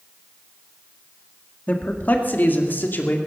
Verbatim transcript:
The perplexities of the situation